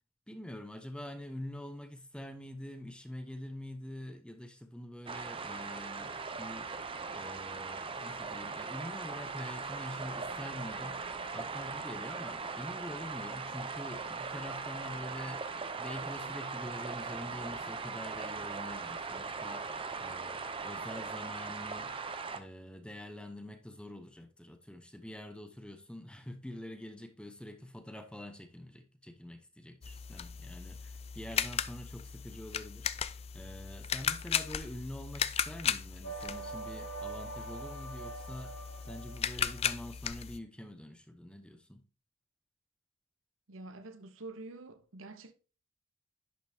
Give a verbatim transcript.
Bilmiyorum, acaba hani ünlü olmak ister miydim, işime gelir miydi, ya da işte bunu böyle e, bir e, nasıl diyeyim, ya ünlü olarak hayatımı yaşamak ister miydim? Aklıma bu geliyor ama emin de olamıyorum. Çünkü bir taraftan da böyle belki de sürekli gözlerin üzerinde olması o kadar da iyi olmayabilir. Sonuçta e, özel zamanını e, değerlendirmek de zor olacaktır. Atıyorum işte bir yerde oturuyorsun, birileri gelecek böyle sürekli fotoğraf falan çekilmeyecek, çekilmek isteyecek düşünsene. Yani bir yerden sonra çok sıkıcı olabilir. E, sen mesela böyle ünlü olmak ister miydin? Hani senin için bir avantaj olur muydu, yoksa sence bu böyle bir zaman sonra bir yüke mi dönüşürdü? Ne diyorsun? Ya evet, bu soruyu gerçek